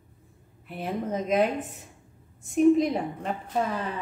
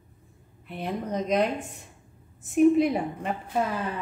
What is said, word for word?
Ayan mga guys, simple lang, napaka